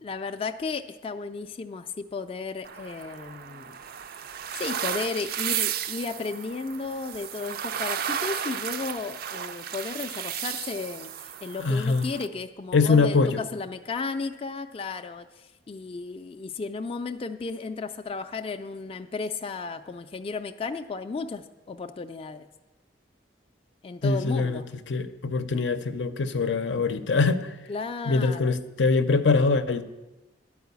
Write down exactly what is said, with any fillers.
La verdad que está buenísimo así poder, em, sí, poder ir, ir aprendiendo de todos estos parásitos y luego eh, poder desarrollarse en lo que uno Ajá. quiere, que es como Es un vos, en tu apoyo. caso, la mecánica, claro. Y, y si en un momento empie- entras a trabajar en una empresa como ingeniero mecánico, hay muchas oportunidades en todo Sí, el sí, la verdad mundo. es que oportunidades es lo que sobra ahorita. Mientras que uno Claro. esté bien preparado, ahí